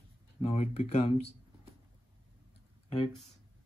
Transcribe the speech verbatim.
Now it becomes x